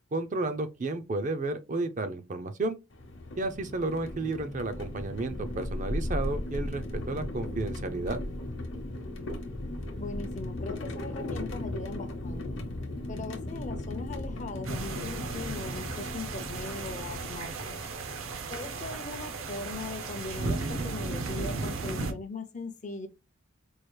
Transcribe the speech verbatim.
controlando quién puede ver o editar la información. Y así se logra un equilibrio entre el acompañamiento personalizado y el respeto a la confidencialidad. Buenísimo, creo que esas herramientas ayudan bastante. Pero a veces en las zonas alejadas la gente no tiene acceso a internet o a smartphones. ¿Sabes si hay alguna forma de combinar esta tecnología con soluciones más sencillas?